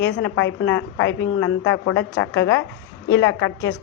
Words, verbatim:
వేసిన pipe piping అంతా కూడా చక్కగా ఇలా కట్ చేసుకో